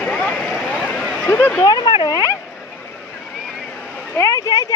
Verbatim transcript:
শুধু দৌড় মারো, হ্যাঁ? এই যে